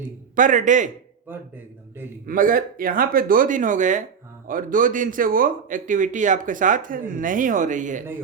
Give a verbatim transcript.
Per day per day एकदम daily. मगर यहाँ पे दो दिन हो गए हाँ। और दो दिन से वो एक्टिविटी आपके साथ नहीं, नहीं हो रही है। नहीं